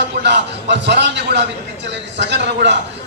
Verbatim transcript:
మరి స్వరాన్ని కూడా వినిపించలేని సంఘటన కూడా